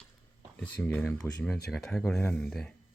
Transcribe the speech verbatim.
지금 얘는 보시면 제가 탈거를 해놨는데